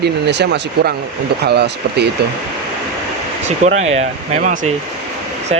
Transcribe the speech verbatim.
Di Indonesia masih kurang untuk hal seperti itu. Masih kurang ya, memang sih. Saya